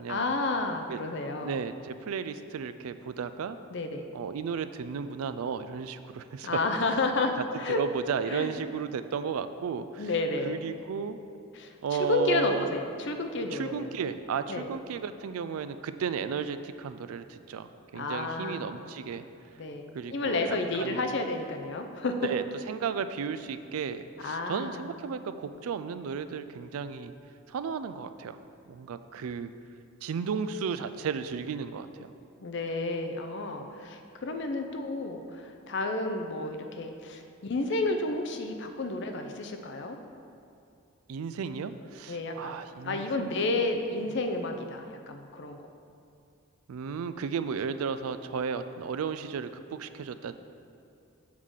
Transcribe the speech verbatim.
그냥 아 네 그러세요. 네 제 플레이리스트를 이렇게 보다가 네네. 어 '이 노래 듣는구나 너.' 이런 식으로 해서 아. '같이 들어보자.' 이런 식으로 됐던 것 같고 네네. 그리고 출근길은 어 어떠세요? 출근길 노래는? 출근길 아 네. 출근길 같은 경우에는 그때는 에너제틱한 노래를 듣죠. 굉장히 힘이 아. 넘치게 네. 힘을 그리고 내서 이제 일을 약간 하셔야 되니깐요. 네 또 생각을 비울 수 있게 저는 생각해 아. 보니까 곡조 없는 노래들 굉장히 선호하는 것 같아요. 뭔가 그 진동수 자체를 즐기는 것 같아요. 네. 아 그러면은 또 다음 뭐 이렇게 인생을 좀 혹시 바꾼 노래가 있으실까요? 인생이요? 네 아 약간 '아 이건 내 인생 인생 음악이다.' 약간 뭐 그런 거. 음 그게 뭐 예를 들어서 저의 어떤 어려운 시절을 극복시켜 줬다